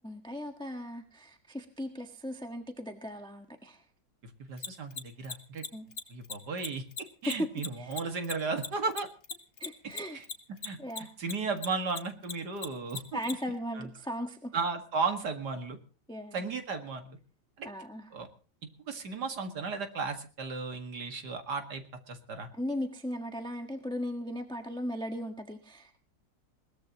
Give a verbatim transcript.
ఉంటాయి ఒక fifty plus సెవెంటీకి దగ్గర అలా ఉంటాయి. ఫిఫ్టీ ప్లస్ సెవెంటీ దగ్గర అంటే హ్మ్. అయ్య బాబోయ్! మీరు మామూలు సింగర్ గాదు. యాహ్! సినీ అభిమానులు అన్నట్టు మీరు సాంగ్స్ అభిమానులు. సాంగ్స్. ఆ! సాంగ్స్ అభిమానులు. యాహ్! సంగీత అభిమానులు. అంటే ఆ! ఓహ్, ఎక్కువగా సినిమా సాంగ్సేనా లేదా క్లాసికల్, ఇంగ్లీషు ఆ టైప్ టచ్ చేస్తారా? అన్నీ మిక్సింగ్ అనమాట. ఎలా అంటే ఇప్పుడు నేను వినే పాటల్లో మెలోడీ ఉంటది.